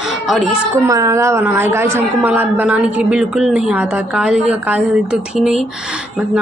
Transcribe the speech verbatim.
और इसको माला बनाना है गाइस। हमको माला बनाने के लिए बिल्कुल नहीं आता, काल काल तो थी नहीं मतलब